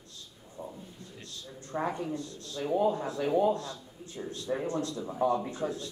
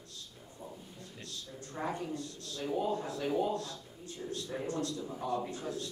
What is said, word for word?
It's tracking, they all have, they all have features. Everyone's, uh, because